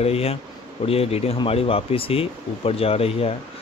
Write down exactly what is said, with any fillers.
रही है और ये रीडिंग हमारी वापस ही ऊपर जा रही है।